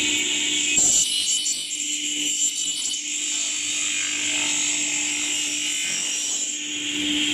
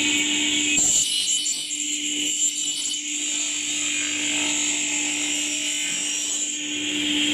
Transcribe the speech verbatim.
(no speech)